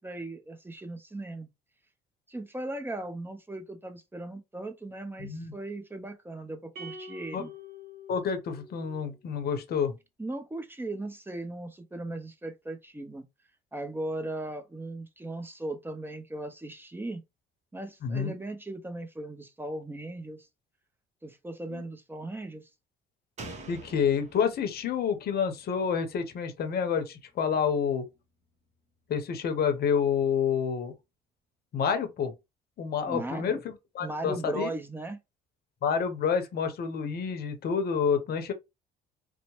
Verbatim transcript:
para ir assistir no cinema. Tipo, foi legal. Não foi o que eu tava esperando tanto, né? Mas uhum. foi, foi bacana, deu para curtir ele. Por, por que tu, tu não, não gostou? Não curti, não sei, não superou minhas expectativas. Agora, um que lançou também, que eu assisti, mas uhum. ele é bem antigo também, foi um dos Power Rangers. Tu ficou sabendo dos Power Rangers? Fiquei. Tu assistiu o que lançou recentemente também? Agora, deixa eu te falar o... Não sei se tu chegou a ver o... Mario, pô? O, Ma... Mario. O primeiro filme do Mario, Mario Bros, né? Mario Bros, que mostra o Luigi e tudo. Tu não, che...